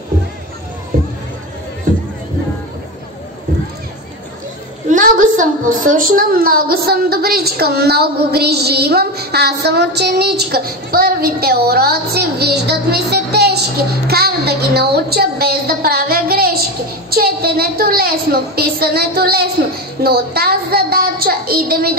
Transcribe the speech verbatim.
Много съм послушна, много съм добричка, много грижи имам, аз съм ученичка. Първите уроци виждат ми се тежки, как да ги науча без да правя грешки. Четенето лесно, писането лесно, но от тази задача иде ми